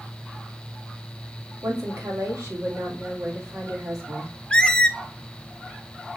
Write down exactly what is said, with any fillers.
Once in Calais, she would not know where to find her husband.